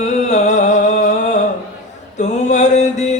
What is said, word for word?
তোমার দিন